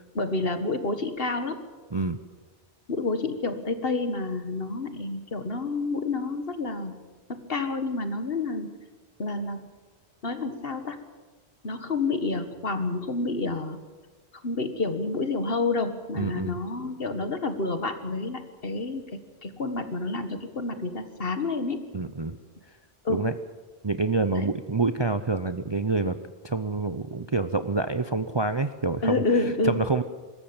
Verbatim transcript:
bởi vì là mũi bố chị cao lắm. Ừ. Mũi bố chị kiểu Tây Tây mà nó lại kiểu nó mũi nó rất là nó cao nhưng mà nó rất là là là nói làm sao ta, nó không bị khoằm, không bị không bị kiểu như mũi diều hâu đâu, mà ừ. là nó kiểu nó rất là vừa vặn với lại cái cái cái khuôn mặt mà nó làm cho cái khuôn mặt người ta sáng lên ấy. Ừ, ừ. Đúng ừ. đấy. Những cái người mà mũi mũi cao thường là những cái người mà trông kiểu rộng rãi, phóng khoáng ấy, kiểu không, ừ, ừ, ừ. trông nó không